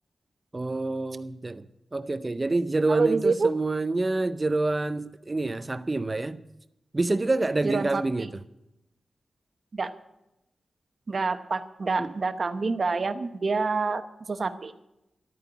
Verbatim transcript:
Oh, ja- oke oke. Jadi jeroan Kalau di itu situ semuanya jeroan ini ya, sapi Mbak ya. Bisa juga nggak daging jeroan kambing sapi, itu? nggak nggak pak nggak nggak kambing nggak ayam, dia khusus sapi.